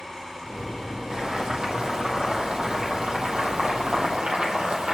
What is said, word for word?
(no speech)